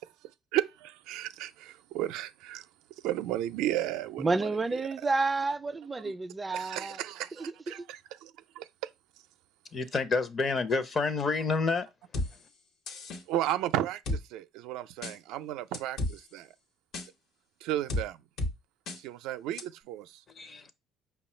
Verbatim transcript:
Where, where the money be at? Where money, the money, money reside. Where the money reside. You think that's being a good friend reading them that? Well, I'm going to practice it, is what I'm saying. I'm going to practice that to them. See what I'm saying? Read it for us.